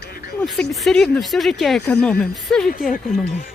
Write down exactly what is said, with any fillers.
Ми все рівно все життя економимо, все життя економимо.